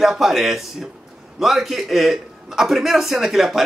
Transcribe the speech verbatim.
Ele aparece, na hora que... É, a primeira cena que ele aparece